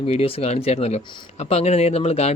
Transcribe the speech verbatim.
Videos കാണിച്ചായിരുന്നല്ലോ. അപ്പോൾ അങ്ങനെ നേരെ നമ്മൾ